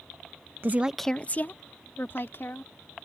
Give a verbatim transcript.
Does he like carrots yet? Replied Carol.